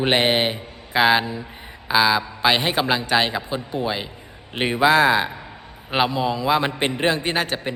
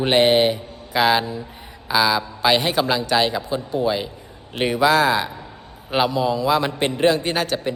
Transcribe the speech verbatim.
ดูแลการไปให้กำลังใจกับคนป่วยหรือว่าเรามองว่ามันเป็นเรื่องที่น่าจะเป็น